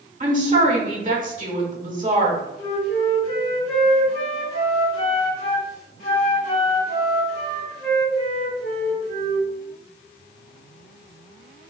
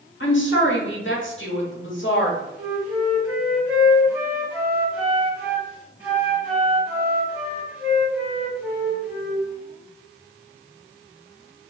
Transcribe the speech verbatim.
I'm sorry we vexed you with the bazaar."